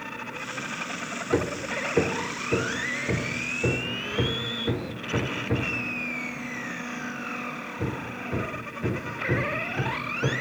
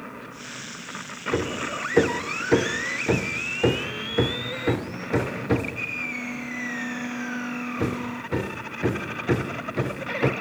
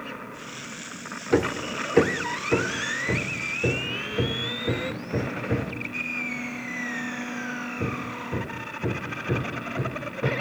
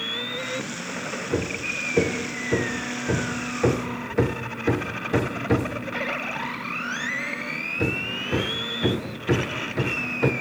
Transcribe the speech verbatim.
(no speech)